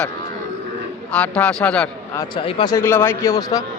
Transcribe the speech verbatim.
আঠাশ হাজার। আচ্ছা, এই পাশেরগুলো ভাই কি অবস্থা?